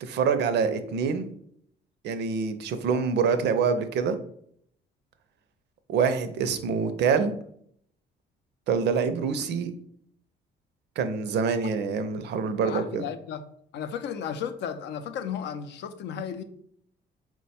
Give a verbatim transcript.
تتفرج على اتنين، يعني تشوف لهم مباريات لعبوها قبل كده. واحد اسمه تال. تال ده لعيب روسي، كان زمان يعني ايام الحرب انا الباردة عارف وكده. اللعيب ده، انا فاكر ان انا شفت انا فاكر ان هو انا شفت النهائي دي.